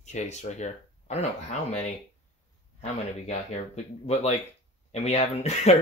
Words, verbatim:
case right here. I don't know how many, how many we got here, but, but like, and we haven't